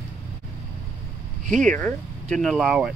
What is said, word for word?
Here didn't allow it.